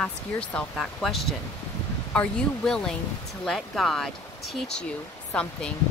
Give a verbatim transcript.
Ask yourself that question. Are you willing to let God teach you something